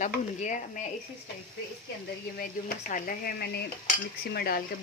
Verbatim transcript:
भुन गया। मैं इसी स्टाइल से इसके अंदर ये मैं जो मसाला है मैंने मिक्सी में डाल के